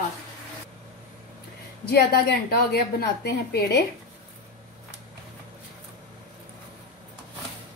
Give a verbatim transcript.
जी आधा घंटा हो गया, बनाते हैं पेड़े।